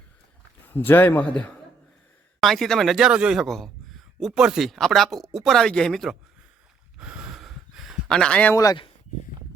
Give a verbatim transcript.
જય મહાદેવ. અહીંથી તમે નજારો જોઈ શકો છો ઉપરથી. આપણે આપ ઉપર આવી ગયા મિત્રો. અને અહીંયા હું લાગે